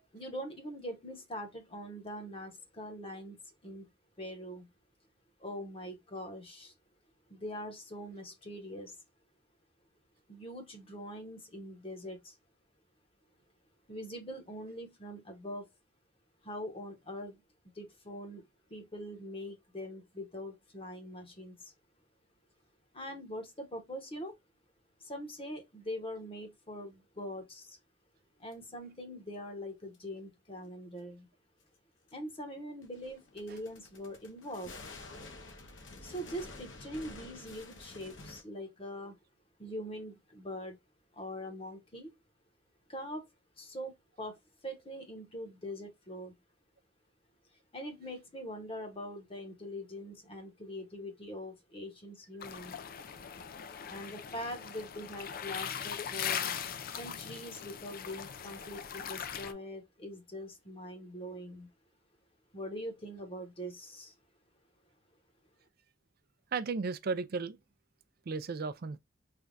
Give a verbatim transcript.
You don't even get me started on the Nazca lines in Peru. Oh my gosh, they are so mysterious. Huge drawings in deserts, visible only from above. How on earth did phone people make them without flying machines? And what's the purpose, you know? Some say they were made for gods, and some think they are like a giant calendar, and some even believe aliens were involved. So just picturing these huge shapes like a human bird or a monkey carved so perfectly into desert floor, and it makes me wonder about the intelligence and creativity of ancient humans and the fact that they have lasted for centuries without being completely destroyed is just mind blowing. What do you think about this? I think historical places often